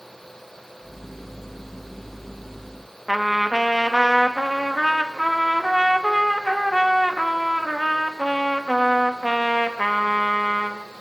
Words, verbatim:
(no speech)